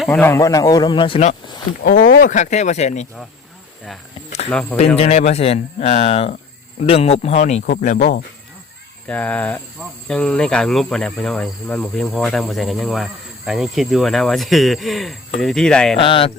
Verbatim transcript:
บ่นั่งบ่นั่งโอ้ลมนั่นสิเนาะโอ้คักแท้บ่แสนนี่เนาะจ้ะเนาะเป็นจังได๋บ่แสนอ่าเรื่องงบเฮานี่ครบแล้วบ่ก็ยังในการงบบ่เนี่ยเพิ่นเอาไว้มันบ่เพียงพอทางบ่แสนก็ยังว่าก็ยังคิดอยู่นะว่าสิเป็นวิธีใดนะอ่า